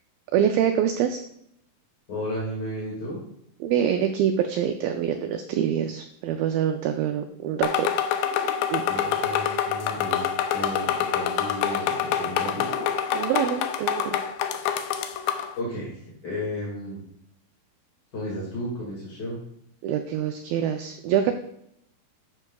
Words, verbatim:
Hola Fede, ¿cómo estás? Hola, Jimé, ¿bien y tú? Bien, aquí parchadita, mirando unas trivias para pasar un, taco- un rato. ¿Y por qué no hacemos un, como tipo trivia de cultura general? Vale, de una. Ok, em, ¿comienzas tú? ¿Comienzo yo? Lo que vos quieras. Yo acá